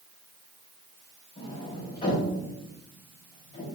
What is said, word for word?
(no speech)